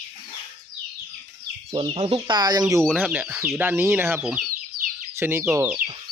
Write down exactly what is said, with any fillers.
ส่วนพังตุ๊กตายังอยู่นะครับเนี่ยอยู่ด้านนี้นะครับผมช่วงนี้ก็